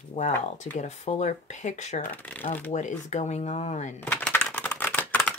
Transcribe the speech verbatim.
well to get a fuller picture of what is going on.